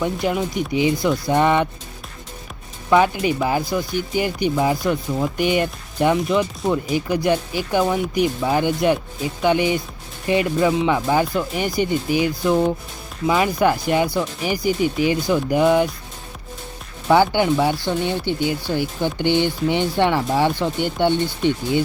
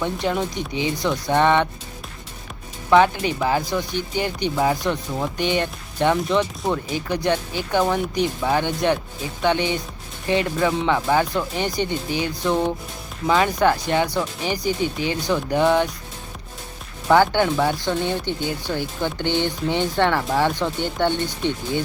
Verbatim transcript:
પંચાણુંથી તેરસો સાત, પાટડી બારસો સિત્તેરથી બારસો છોતેર, જામજોધપુર એક હજાર એકાવનથી બાર હજાર એકતાલીસ, ખેડ બ્રહ્મા બારસો એંશીથી તેરસો, માણસા ચારસો એંશીથી તેરસો દસ, પાટણ બારસો નેવુંથી તેરસો એકત્રીસ, મહેસાણા બારસો તેતાલીસથી તેરસો